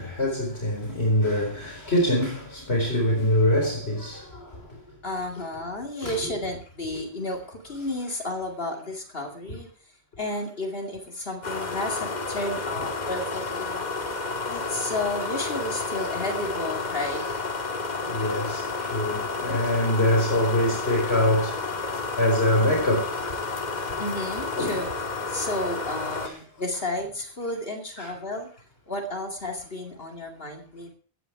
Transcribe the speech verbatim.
hesitant in the kitchen, especially with new recipes. Uh-huh, you shouldn't be. You know, cooking is all about discovery, and even if something doesn't turn out perfectly, it's uh, usually still edible, right? Yes, true. And there's always takeout as a backup. Mm-hmm, true. So, um, besides food and travel, what else has been on your mind lately?